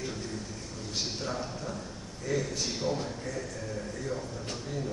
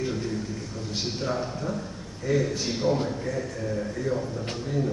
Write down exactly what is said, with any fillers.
Di, di che cosa si tratta, e siccome che eh, io da bambino